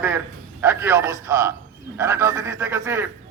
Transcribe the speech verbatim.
একই অবস্থা। আর একটা জিনিস দেখেছি